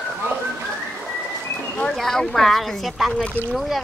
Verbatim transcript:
Cho ông bà là xe tăng ở trên núi